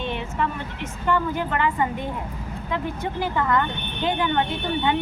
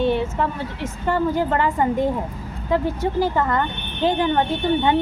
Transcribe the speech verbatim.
उसका इसका मुझे बड़ा संदेह है। तब भिक्षुक ने कहा, हे धनवती, तुम धन्य